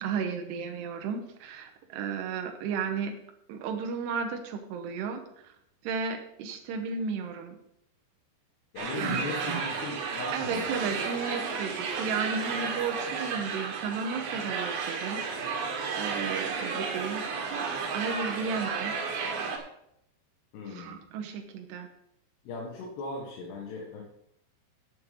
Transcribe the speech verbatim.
Hayır diyemiyorum. Eee, yani, o durumlarda çok oluyor ve, işte, bilmiyorum. Evet, evet, minnet duygusu. Yani, hani, borçluyum bu insana, nasıl hayır derim, eee, gibi. Hayır diyemem. Hımm. O şekilde. Ya, bu çok doğal bir şey. Bence ö